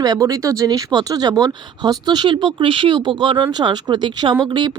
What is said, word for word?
ব্যবহৃত জিনিসপত্র যেমন হস্তশিল্প, কৃষি উপকরণ, সাংস্কৃতিক সামগ্রী,